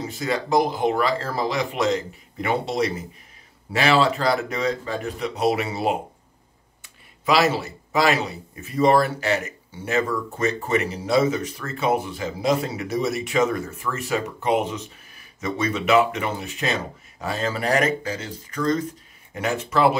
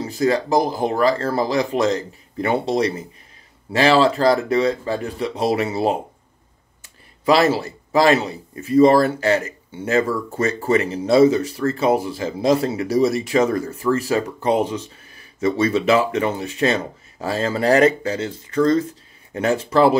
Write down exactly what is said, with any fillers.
You can see that bullet hole right here in my left leg, if you don't believe me. Now I try to do it by just upholding the law. Finally, finally, if you are an addict, never quit quitting. And know those three causes have nothing to do with each other. They're three separate causes that we've adopted on this channel. I am an addict, that is the truth, and that's probably